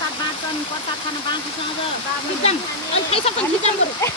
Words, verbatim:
बाँचन प्रसाद खान बाँकी छ आज किचन अनि खाइसक्छ किचन गरे